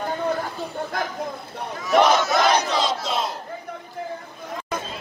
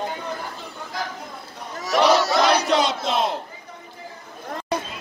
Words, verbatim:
Job চাই job দাও।